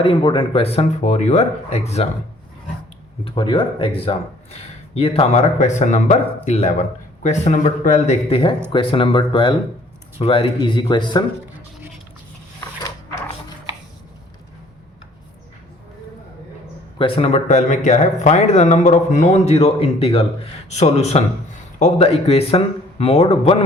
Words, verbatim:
Very important question for your exam, for your exam. ये था हमारा question number eleven. Question number twelve देखते हैं। Question number twelve very easy question. Question number twelve में क्या है, find the number of non zero integral solution of the equation mode one